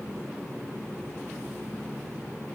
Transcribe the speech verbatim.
(no speech)